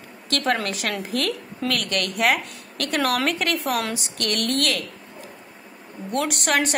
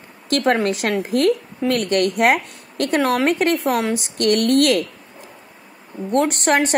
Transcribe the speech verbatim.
की परमिशन भी मिल गई है। इकोनॉमिक रिफॉर्म्स के लिए गुड्स एंड